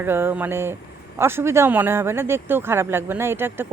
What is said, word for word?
মানে অসুবিধাও মনে হবে না, দেখতেও খারাপ লাগবে না। এটা একটা